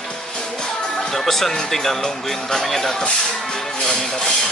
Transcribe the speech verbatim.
udah pesen, tinggal nungguin ramenya datang. Ini ramenya datang.